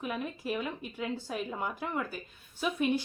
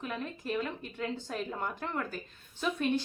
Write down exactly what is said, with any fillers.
కుక్కులు అనేవి కేవలం ఇటు రెండు సైడ్ల మాత్రమే పడతాయి. So finish